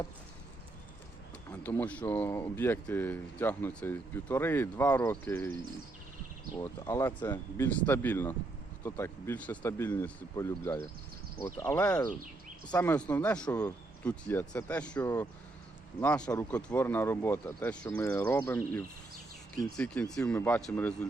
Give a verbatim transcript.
Тому що об'єкти тягнуться півтори-два роки, от. Але це більш стабільно, хто так, більше стабільність полюбляє. От. Але саме основне, що тут є, це те, що наша рукотворна робота, те, що ми робимо, і в кінці кінців ми бачимо результат.